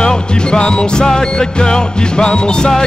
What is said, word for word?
Dis pas mon Sacré-Cœur, dis pas mon Sacré-Cœur.